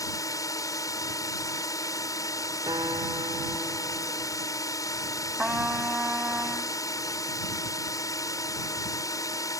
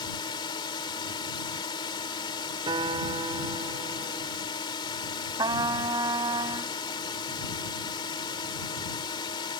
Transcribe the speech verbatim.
(no speech)